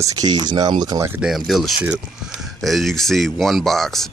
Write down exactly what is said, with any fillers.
That's the keys. Now I'm looking like a damn dealership. As you can see, one box.